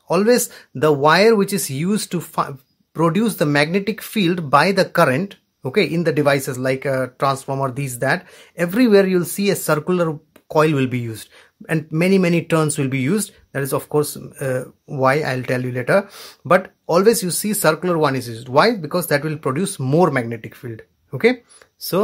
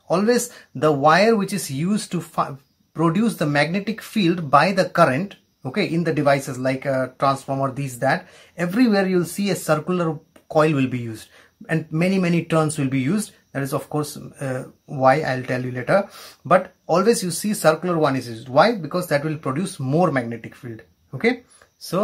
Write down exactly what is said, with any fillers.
Always the wire which is used to produce the magnetic field by the current, okay, in the devices like a transformer, these, that, everywhere you'll see a circular coil will be used and many, many turns will be used. That is of course uh, why I'll tell you later. But always you see circular one is used. Why? Because that will produce more magnetic field. Okay. So